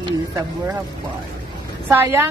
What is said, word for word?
Sa Burra Park. Sayang.